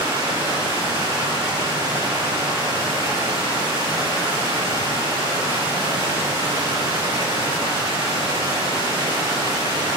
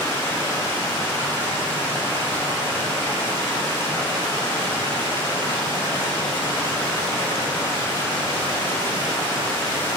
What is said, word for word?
(no speech)